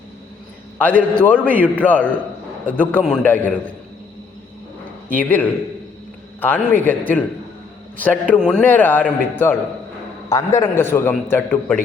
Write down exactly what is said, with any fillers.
அதில் தோல்வியுற்றால் துக்கம் உண்டாகிறது. இதில் ஆன்மீகத்தில் சற்று முன்னேற ஆரம்பித்தால் அந்தரங்க சுகம் தட்டுப்படி